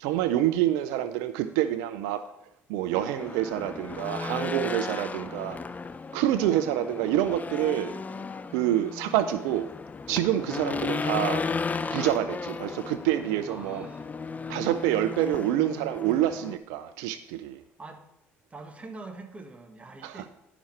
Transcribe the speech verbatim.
정말 용기 있는 사람들은 그때 그냥 막 뭐 여행 회사라든가 항공 회사라든가 크루즈 회사라든가 이런 것들을 그 사가지고 지금 그 사람들은 다 부자가 됐지. 벌써 그때에 비해서 뭐 다섯 배, 열 배를 오른 사람 올랐으니까 주식들이. 아 나도 생각을 했거든. 야 이게